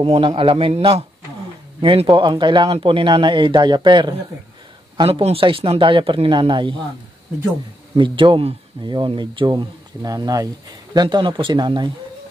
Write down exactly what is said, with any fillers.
Munang alamin, no? Ngayon po, ang kailangan po ni nanay ay diaper. Diaper. Ano pong size ng diaper ni nanay? Medium. Medium. Ayun, medium. Si nanay. Ilan taon na po si nanay?